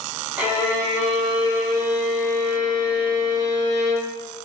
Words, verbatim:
(no speech)